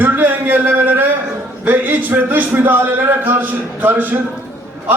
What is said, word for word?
türlü engellemelere ve iç ve dış müdahalelere karşı karışık